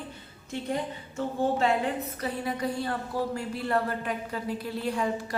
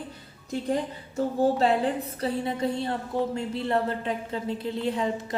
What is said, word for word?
ठीक है। तो वो बैलेंस कहीं ना कहीं आपको मे बी लव अट्रैक्ट करने के लिए हेल्प कर